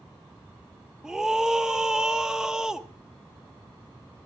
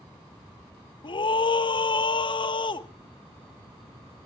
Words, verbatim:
(no speech)